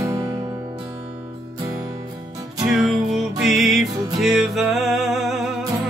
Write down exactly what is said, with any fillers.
You will be forgiven.